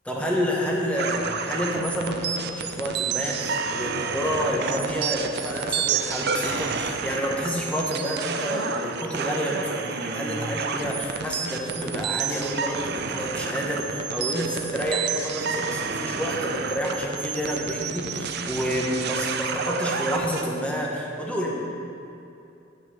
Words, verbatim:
طب هل هل هل انت مثلا في وقت ما الاداره الفاضيه بتبقى مثلا حل بسيطه، يعني ما بتحسش في وقت ما انت الكتب غاليه مثلا، هل انت عايز فيها حاسس ان الكتب بقى عاليه او مش قادر، او انت تريح مثلا مفيش وقت انك تريح عشان في غيرك بيجي وما تحطش في لحظه ما هدوء